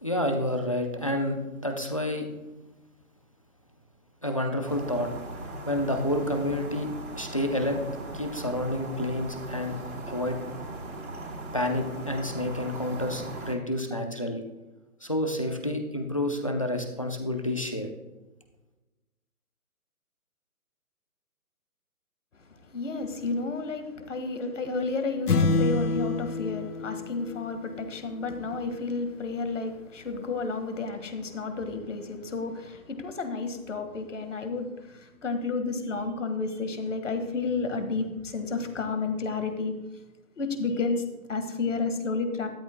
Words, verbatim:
Yeah, you are right, and that's why a wonderful thought. When the whole community stay alert, keep surrounding planes and avoid panic and snake encounters reduce naturally. So safety improves when the responsibility is shared. Yes, you know, like I, I earlier I used to pray only out of fear, asking for protection, but now I feel prayer like should go along with the actions, not to replace it. So it was a nice topic, and I would conclude this long conversation. Like I feel a deep sense of calm and clarity, which begins as fear as slowly tra-